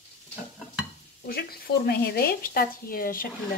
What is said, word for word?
وجبت الفورمه هذايا باش تعطي شكل